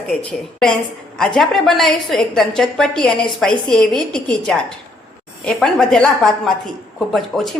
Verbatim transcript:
શકે છે. ફ્રેન્ડ્સ, આજે આપણે બનાવીશું એકદમ ચટપટી અને સ્પાઇસી એવી તીખી ચાટ, એ પણ વધેલા ભાતમાંથી. ખૂબ જ ઓછી